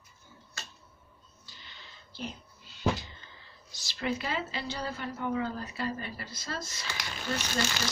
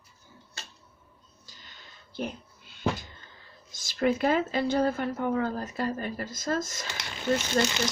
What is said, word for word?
Okay. Spirit guide, angel, divine power, light guide, and goddesses. This is the first